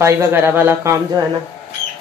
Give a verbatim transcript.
सफाई वगैरह वाला काम जो है ना